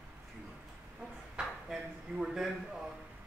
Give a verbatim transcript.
a few months. And you were then uh,